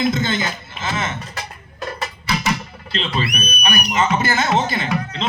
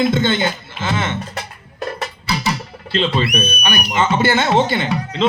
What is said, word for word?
இருக்காங்க கீழே போயிட்டு அப்படியாண்ணே ஓகேண்ணே